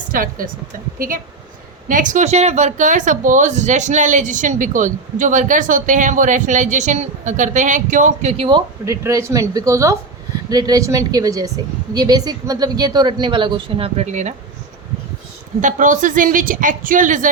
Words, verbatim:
Start कर सकता है। ठीक है, नेक्स्ट क्वेश्चन है वर्कर्स अपोज रैशनलाइजेशन बिकॉज, जो वर्कर्स होते हैं वो रैशनलाइजेशन करते हैं क्यों, क्योंकि वो रिट्रेचमेंट, बिकॉज ऑफ रिट्रेचमेंट की वजह से। ये बेसिक मतलब ये तो रटने वाला क्वेश्चन है, आप रट लेना। The process in which actual result